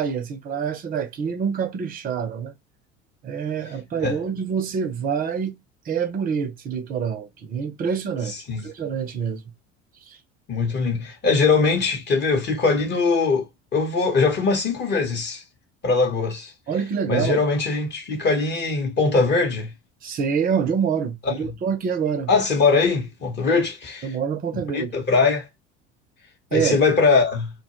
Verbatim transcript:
e assim, falar: "Ah, essa daqui não capricharam", né. Eh, rapaz, onde você vai é bonito esse litoral aqui, é impressionante, Sim. impressionante mesmo. Muito lindo. É, geralmente, quer ver, eu fico ali no eu vou eu já fui umas cinco vezes para Alagoas, Olha que mas legal. geralmente a gente fica ali em Ponta Verde. Sei aonde eu moro, onde eu Sabe? tô aqui agora. Ah, você mora aí, em Ponta Verde? Eu moro na Ponta Verde. Bonita praia. Aí você É. vai pra